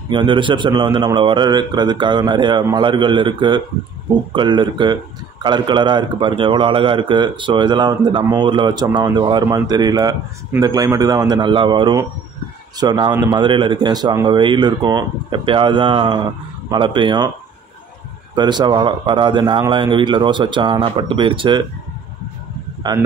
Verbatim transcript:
இங்கே வந்து ரிசப்ஷனில் வந்து நம்மளை வரவேற்கிறதுக்காக நிறைய மலர்கள் இருக்குது, பூக்கள் இருக்குது, கலர் கலராக இருக்குது. பாருங்கள் எவ்வளோ அழகாக இருக்குது. ஸோ இதெல்லாம் வந்து நம்ம ஊரில் வச்சோம்னா வந்து வளருமான்னு தெரியல. இந்த கிளைமேட்டுக்கு தான் வந்து நல்லா வரும். ஸோ நான் வந்து மதுரையில் இருக்கேன். ஸோ அங்கே வெயில் இருக்கும், எப்போயாவது தான் மழை பெய்யும், பெருசாக வ வராது. நாங்களாம் எங்கள் வீட்டில் ரோஸ் வச்சோம், ஆனால் பட்டு போயிடுச்சு. அண்ட்